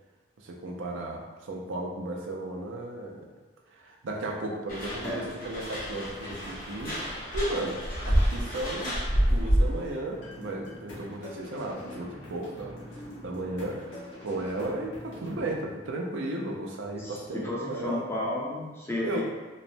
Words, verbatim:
Você comparar São Paulo com Barcelona, daqui a pouco, por exemplo, você fica nessa coisa e, mano, aqui são duas da manhã, mas eu tô acontecendo, sei lá, oito e pouco da, da manhã, com ela, e tá tudo bem, tá tranquilo, vou sair pra ter. Se fosse São Paulo, cedo.